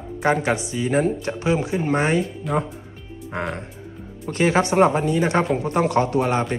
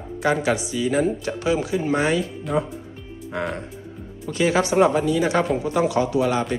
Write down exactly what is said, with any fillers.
การกัดสีนั้นจะเพิ่มขึ้นไหมเนาะอ่าโอเคครับสำหรับวันนี้นะครับผมก็ต้องขอตัวลาไป